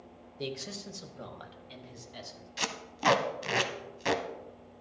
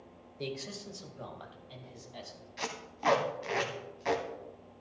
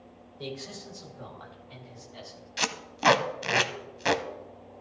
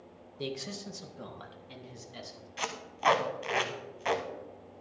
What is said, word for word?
The existence of God and his essence.